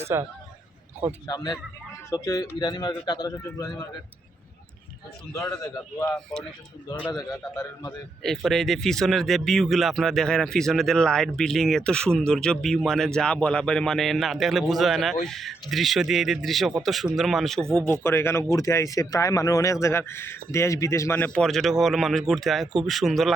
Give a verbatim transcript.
Sir সামনে সবচেয়ে ইরানি market, কাতারের সবচেয়ে পুরানি মার্কেট, সুন্দর একটা জায়গা, দোয়া কর্নিশের সুন্দর একটা জায়গা কাতারের মাঝে। এরপরে এই যে পিছনের যে ভিউগুলো আপনারা দেখেন না, পিছনের যে লাইট বিল্ডিং, এত সৌন্দর্য ভিউ, মানে যা বলা পারে, মানে না দেখলে বোঝা যায় না দৃশ্য দিয়ে। এই যে দৃশ্য কত সুন্দর, মানুষ উপভোগ করে, এখানে ঘুরতে আইছে প্রায় মানুষ, অনেক জায়গার দেশ বিদেশ মানে পর্যটক হল মানুষ ঘুরতে আয়, খুবই সুন্দর।